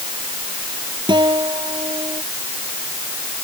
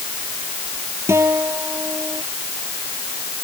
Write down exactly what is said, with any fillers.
(no speech)